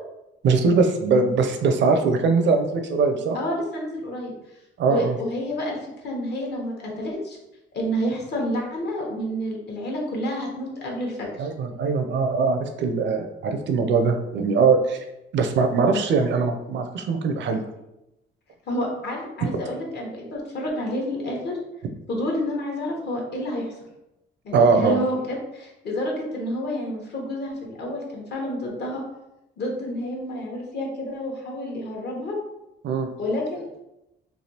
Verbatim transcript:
ما شفتوش، بس ب- بس بس عارفه ده كان نزل على نتفليكس قريب صح؟ اه لسه نازل قريب. اه و- اه. وهي بقى الفكرة ان هي لو ما اتقتلتش ان هيحصل لعنة وان العيلة كلها هتموت قبل الفجر. ايوه ايوه اه اه عرفت ال- آه، عرفت الموضوع ده يعني اه. بس ما ما اعرفش يعني، انا ما ما اعتقدش انه ممكن يبقى حلو. هو عارف، عايزة اقولك انا بقيت بتفرج عليه للاخر فضول ان انا عايزة اعرف هو ايه اللي هيحصل. يعني اه هل اه هو بجد، لدرجة ان هو يعني المفروض جوزها في الاول كان فعلا ضدها، ضد ان هم يعملوا فيها كده وحاول يهربها. مم. ولكن